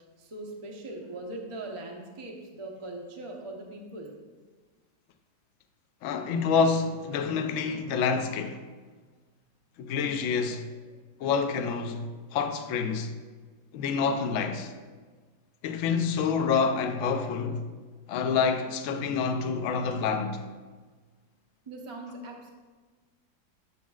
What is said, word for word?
so special? Was it the landscapes, the culture, or the people? Uh, it was definitely the landscape: glaciers, volcanoes, hot springs, the northern lights. It feels so raw and powerful, uh, like stepping onto another planet. The sounds abs-